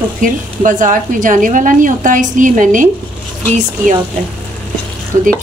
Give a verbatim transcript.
तो फिर बाज़ार कोई जाने वाला नहीं होता, इसलिए मैंने फ्रीज़ किया होता है। तो देखिए